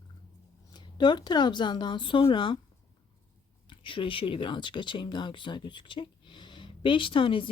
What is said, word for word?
dört trabzandan sonra şurayı şöyle birazcık açayım, daha güzel gözükecek. beş tane